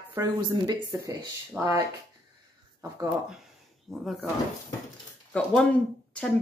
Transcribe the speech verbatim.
frozen bits of fish. Like I've got, what have I got? Got one ten